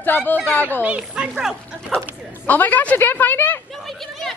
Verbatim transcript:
Double goggles. Oh my gosh, did Dan find it? No, I didn't.